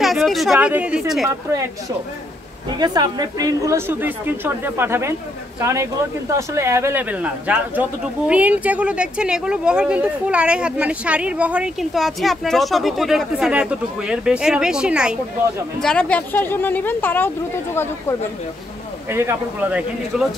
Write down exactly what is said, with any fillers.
আজকে সবই দিয়ে দিচ্ছে মাত্র একশো। ঠিক আছে, আপনি প্রিন্টগুলো শুধু স্ক্রিনশট দিয়ে পাঠাবেন, কারণ এগুলো কিন্তু আসলে অ্যাভেলেবেল না। যতটুকু প্রিন্ট যেগুলো দেখছেন এগুলো বহর কিন্তু ফুল আড়াই হাত, মানে শাড়ির বহরই কিন্তু আছে, আপনারা সবই তৈরি করতে পারবেন এতটুকু, এর বেশি এর বেশি নাই। যারা ব্যবসার জন্য নেবেন তারাও দ্রুত যোগাযোগ করবেন। এই যে কাপড়গুলো দেখেন, এগুলো